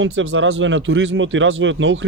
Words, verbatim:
концепт за развој на туризмот и развојот на Охрид